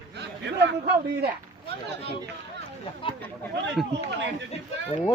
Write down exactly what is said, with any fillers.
เห็นไหมมึงเข้าดีแท้โอ้